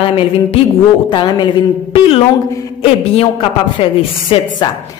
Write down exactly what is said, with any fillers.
Melvin pi gros ou ta melvin pi long, eh bien on capable faire recette ça.